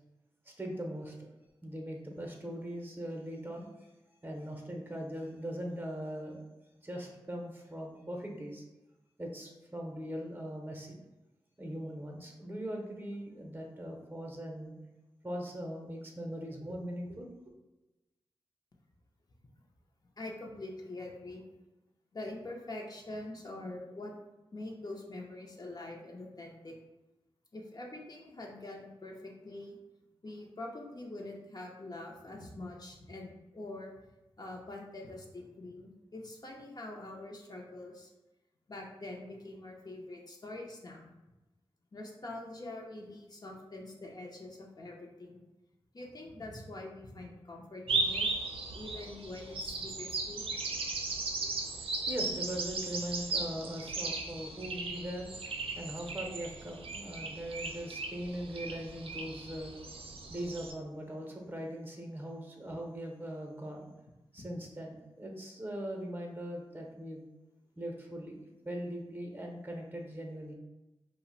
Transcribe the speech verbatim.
stick the most. They make the best stories uh, late on, and nostalgia just doesn't uh, just come from perfect days. It's from real, uh, messy, uh, human ones. Do you agree that uh, pause and pause uh, makes memories more meaningful? I completely agree. The imperfections are what make those memories alive and authentic. If everything had gone perfectly, we probably wouldn't have laughed as much and or uh, bonded as deeply. It's funny how our struggles back then became our favorite stories now. Nostalgia really softens the edges of everything. Do you think that's why we find comfort in it, even when it's bittersweet? Yes, because it reminds uh, us of uh, who we were and how far we have come. Uh, there, there's pain in realizing those uh, days are gone, but also pride in seeing how how we have uh, gone since then. It's a reminder that we've lived fully, felt deeply, and connected genuinely.